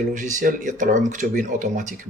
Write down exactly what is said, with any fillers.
اللوجيسيال يطلعوا مكتوبين اوتوماتيك.